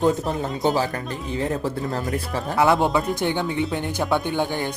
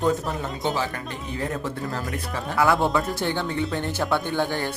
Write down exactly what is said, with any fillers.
కోతి పనులు అనుకోబాకండి, ఇవే రేపొద్దున మెమరీస్ కదా. అలా బొబ్బట్లు చేయగా మిగిలిపోయినాయి చపాతీలాగా